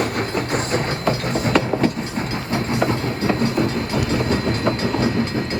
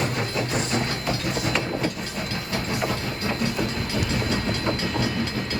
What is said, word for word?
(no speech)